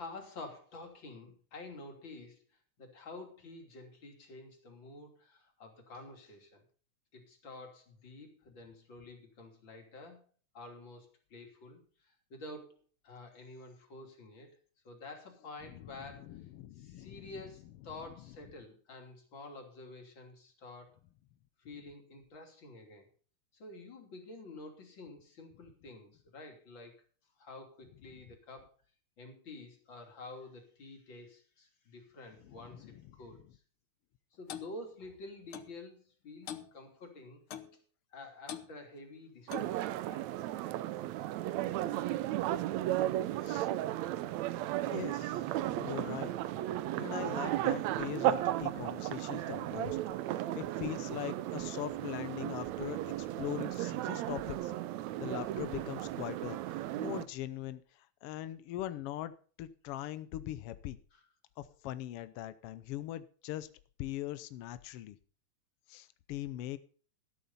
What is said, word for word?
Hours of talking, I noticed that how tea gently changed the mood of the conversation. It starts deep, then slowly becomes lighter, almost playful, without uh, anyone forcing it. So that's a point where serious thoughts settle and small observations start feeling interesting again. So you begin noticing simple things, right? Like how quickly the cup empties or how the tea tastes different once it cools. So those little details feels comforting a- after heavy discussions. Right. And I like that phase of tea conversations the most. It feels like a soft landing after exploring serious topics. The laughter becomes quieter, more genuine, and you are not trying to be happy or funny at that time. Humor just appears naturally. Tea make